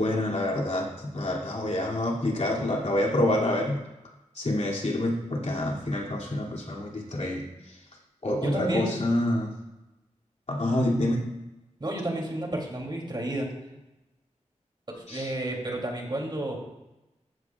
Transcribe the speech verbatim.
buena, la verdad. La, la voy a aplicar, la, la voy a probar a ver si me sirve, porque ajá, al final no soy una persona muy distraída. O- Yo Otra también. cosa. Ajá, dime. No, yo también soy una persona muy distraída. Eh, pero también cuando